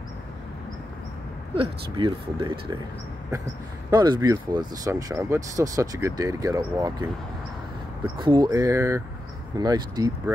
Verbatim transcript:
It's a beautiful day today. Not as beautiful as the sunshine, but it's still such a good day to get out walking. The cool air, the nice deep breath.